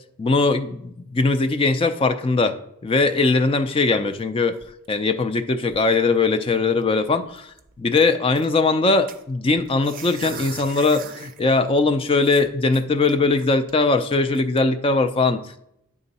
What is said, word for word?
Bunu günümüzdeki gençler farkında ve ellerinden bir şey gelmiyor. Çünkü yani yapabilecekleri bir şey yok. Aileleri böyle, çevreleri böyle falan. Bir de aynı zamanda din anlatılırken insanlara ya oğlum şöyle cennette böyle böyle güzellikler var, şöyle şöyle güzellikler var falan